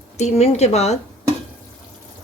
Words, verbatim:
तीन मिनट के बाद